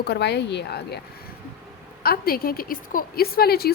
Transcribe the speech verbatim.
करवाया, ये आ गया। अब देखें कि इसको इस वाले चीज़